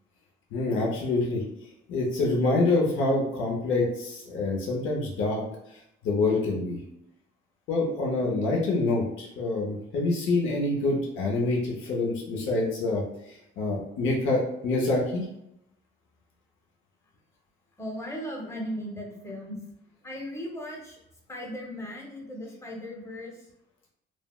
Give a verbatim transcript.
Mm, absolutely. It's a reminder of how complex and sometimes dark the world can be. Well, on a lighter note, um, have you seen any good animated films besides uh, uh, Miyaka- Miyazaki? Oh, I love animated films. I rewatched Spider Man Into the Spider Verse